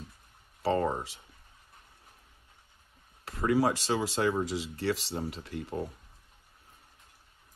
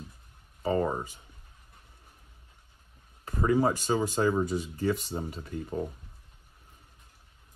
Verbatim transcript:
bars. Pretty much Silver Saber just gifts them to people.